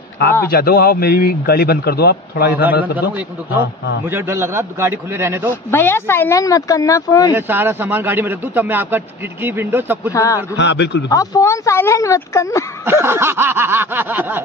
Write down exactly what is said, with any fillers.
आप भी ज्यादा आओ, मेरी भी गाड़ी बंद कर दो, आप थोड़ा इधर मदद कर दो। एक मिनट हाँ, हाँ। मुझे डर लग रहा है, गाड़ी खुले रहने दो भैया, साइलेंट मत करना फोन। सारा सामान गाड़ी में रख दूं, तब मैं आपका खिड़की विंडो सब कुछ हाँ, बंद कर दूं। हाँ बिल्कुल, और फोन साइलेंट मत करना।